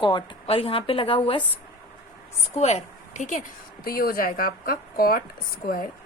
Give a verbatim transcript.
cot, और यहाँ पे लगा हुआ है स्क्वायर, ठीक है, तो ये हो जाएगा आपका कॉट स्क्वायर